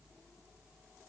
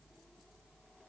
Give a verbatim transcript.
(no speech)